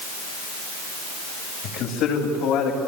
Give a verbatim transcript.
Consider the poetic